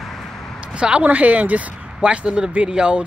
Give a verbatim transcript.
So I went ahead and just watched the little video